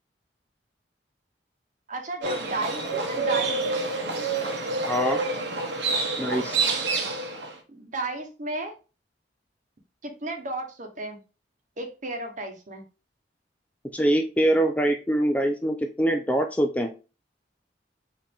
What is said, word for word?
अच्छा जो dice dice हाँ नाइस। डाइस में कितने डॉट्स होते हैं एक पेयर ऑफ डाइस में? अच्छा एक पेयर ऑफ डाइस में डाइस में कितने डॉट्स होते हैं?